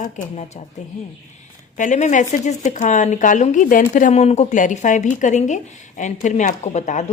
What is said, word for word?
क्या कहना चाहते हैं। पहले मैं मैसेजेस दिखा निकालूंगी, देन फिर हम उनको क्लैरिफाई भी करेंगे एंड फिर मैं आपको बता दूँ।